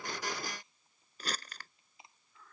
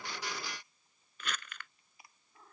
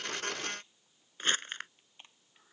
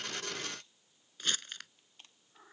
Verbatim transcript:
(no speech)